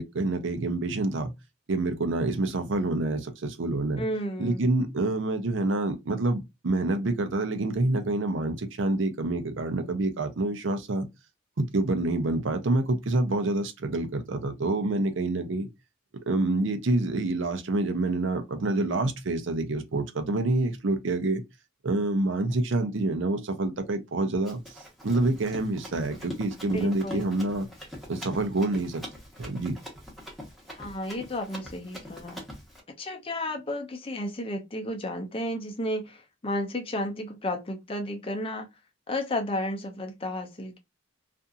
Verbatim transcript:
कहीं न कहीं एक एम्बिशन था कि मेरे को ना इसमें सफल होना है, सक्सेसफुल होना है। हुँ। लेकिन अ, मैं जो है ना मतलब मेहनत भी करता था, लेकिन कहीं न कहीं ना मानसिक शांति की कमी के कारण ना कभी एक आत्मविश्वास सा खुद के ऊपर नहीं बन पाया। तो मैं खुद के साथ बहुत ज़्यादा स्ट्रगल करता था। तो मैंने कहीं न कहीं अम, ये चीज़ ये लास्ट में जब मैंने ना अपना जो लास्ट फ़ेज़ था देखिए स्पोर्ट्स का, तो मैंने ये एक्सप्लोर किया कि अ, मानसिक शांति जो है ना वो सफलता का एक बहुत ज़्यादा मतलब एक अहम हिस्सा है, क्योंकि इसके बिना देखिए बिल्कुल। हम ना सफल हो नहीं सकते। जी। हाँ, ये तो आपने सही कहा। अच्छा, क्या आप किसी ऐसे व्यक्ति को जानते हैं जिसने मानसिक शांति को प्राथमिकता देकर ना असाधारण सफलता हासिल की?